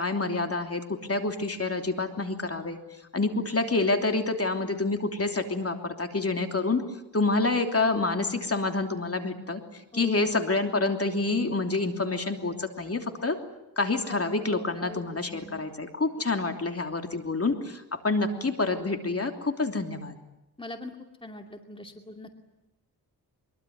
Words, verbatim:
काय मर्यादा आहेत, कुठल्या गोष्टी शेअर अजिबात नाही करावे आणि कुठल्या केल्या तरी तर त्यामध्ये तुम्ही कुठले सेटिंग वापरता, की जेणेकरून तुम्हाला एका मानसिक समाधान तुम्हाला भेटतं, की हे सगळ्यांपर्यंत ही म्हणजे इन्फॉर्मेशन पोहोचत नाहीये. फक्त काहीच ठराविक लोकांना तुम्हाला शेअर करायचंय. खूप छान वाटलं ह्यावरती बोलून. आपण नक्की परत भेटूया. खूपच धन्यवाद. मला पण खूप छान वाटलं तुमच्याशी बोलून.